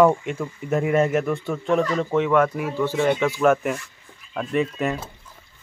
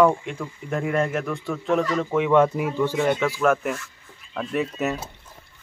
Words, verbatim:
ये तो इधर ही रह गया दोस्तों। चलो चलो कोई बात नहीं, दूसरे हैकर्स को लाते हैं और देखते हैं।